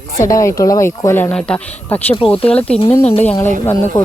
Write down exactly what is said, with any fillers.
Mixed ആയിട്ടുള്ള വൈക്കോലാണ് കേട്ടോ. പക്ഷെ പോത്തുകൾ തിന്നുന്നുണ്ട്, ഞങ്ങൾ വന്ന്